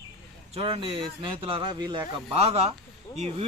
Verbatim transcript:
చూడండి స్నేహితులారా, వీళ్ళ యొక్క బాధ ఈ